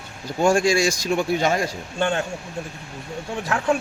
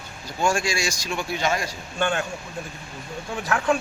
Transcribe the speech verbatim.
কোথা থেকে এসেছিল বা কিছু জানা গেছে? না না এখনো পর্যন্ত কিছু বুঝতে, তবে ঝাড়খণ্ড